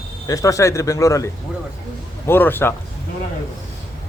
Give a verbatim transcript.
ಎಷ್ಟು ವರ್ಷ ಆಯ್ತು ರೀ ಬೆಂಗಳೂರಲ್ಲಿ? ಮೂರು ವರ್ಷ.